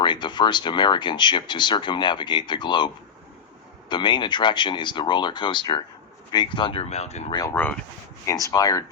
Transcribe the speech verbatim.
the first American ship to circumnavigate the globe. The main attraction is the roller coaster, Big Thunder Mountain Railroad, inspired